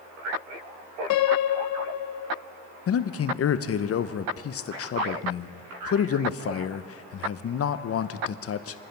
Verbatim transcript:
Then I became irritated over a piece that troubled me, put it in the fire, and have not wanted to touch